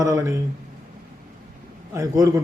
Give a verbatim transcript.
మారాలని ఆయన కోరుకుంటున్నారు.